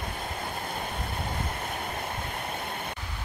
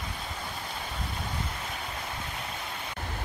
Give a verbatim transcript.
(no speech)